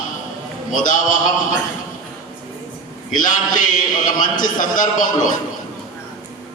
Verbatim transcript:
ముదావహం ఇలాంటి ఒక మంచి సందర్భంలో